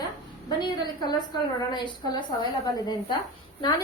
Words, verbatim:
ಬನ್ನಿ ಇದರಲ್ಲಿ ಕಲರ್ಸ್ ಗಳು ನೋಡೋಣ ಎಷ್ಟು ಕಲರ್ಸ್ ಅವೈಲಬಲ್ ಇದೆ ಅಂತ. ನಾನು